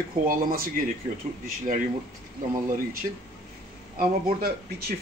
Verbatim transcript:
kovalaması gerekiyor dişiler yumurtlamaları için. Ama burada bir çift